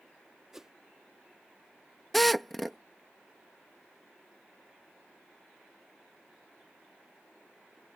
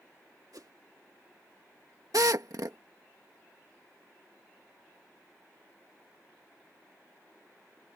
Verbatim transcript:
(no speech)